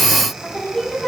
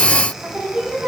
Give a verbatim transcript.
(no speech)